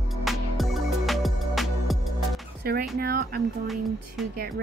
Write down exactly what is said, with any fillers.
So right now I'm going to get ready